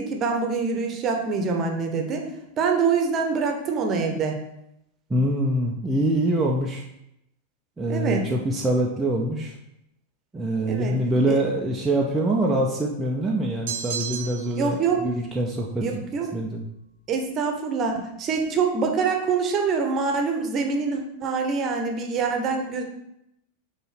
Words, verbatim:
ki ben bugün yürüyüş yapmayacağım anne dedi. Ben de o yüzden bıraktım onu evde. Hmm, iyi iyi olmuş. Ee, Evet, çok isabetli olmuş. Ee, evet. Yani E, böyle şey yapıyorum ama rahatsız etmiyorum değil mi? Yani sadece biraz yok öyle yok yürürken sohbet yok yok. etmedim. Estağfurullah. Şey çok bakarak konuşamıyorum malum zeminin hali yani bir yerden